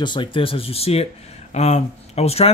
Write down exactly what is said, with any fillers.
just like this as you see it. Um, I was trying